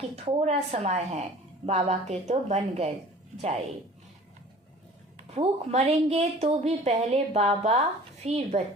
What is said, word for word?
कि थोड़ा समय है, बाबा के तो बन गए जाए। भूख मरेंगे तो भी पहले बाबा फिर बच्चे।